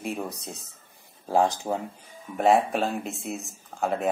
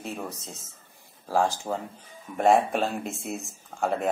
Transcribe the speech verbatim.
sclerosis. Last one, black lung disease, already